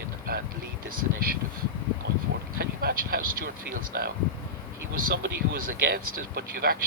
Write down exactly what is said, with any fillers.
and lead this initiative going forward. Can you imagine how Stuart feels now? He was somebody who was against it, but you've actually